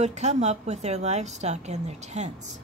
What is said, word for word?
would come up with their livestock and their tents.